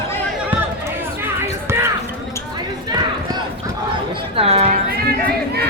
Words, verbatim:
Ayos na!